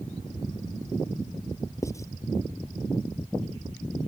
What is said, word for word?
(no speech)